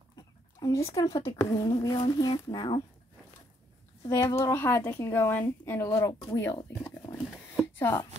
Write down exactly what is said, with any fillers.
I'm just going to put the green wheel in here now. So they have a little hat that can go in and a little wheel that can go in. So